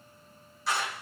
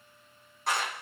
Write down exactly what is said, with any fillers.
(no speech)